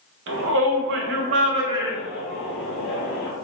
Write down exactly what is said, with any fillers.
All the humanity